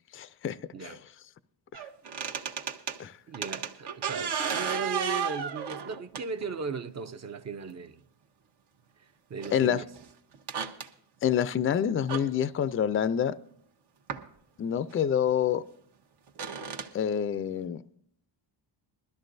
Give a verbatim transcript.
Ya. Ya. Claro. ¿Quién metió el gol entonces en la final de, de en la En la final de dos mil diez contra Holanda no quedó eh,